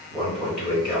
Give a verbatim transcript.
one point two eight